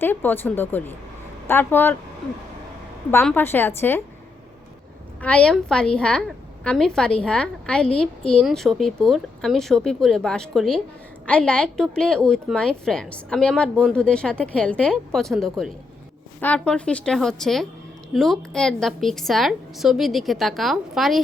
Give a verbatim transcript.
দেখতে পছন্দ করি। তারপর বাম পাশে আছে আই এম ফারিহা, আমি Fariha, I live in Shafipur, আমি শফিপুরে বাস করি। I like to play with my friends, আমি আমার বন্ধুদের সাথে খেলতে পছন্দ করি। তারপর পৃষ্ঠা হচ্ছে লুক এট দ্য পিকচার, ছবির দিকে তাকাও। ফারিহা